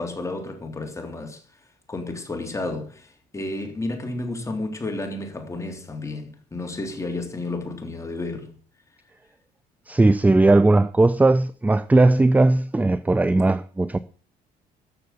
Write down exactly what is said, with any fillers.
paso a la otra como para estar más contextualizado. Eh, mira que a mí me gusta mucho el anime japonés también. No sé si hayas tenido la oportunidad de ver. Sí, sí, vi algunas cosas más clásicas, eh, por ahí más, mucho